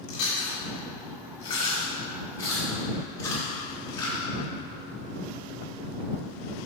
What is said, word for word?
(no speech)